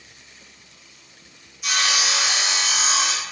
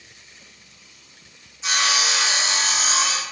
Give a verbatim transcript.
(no speech)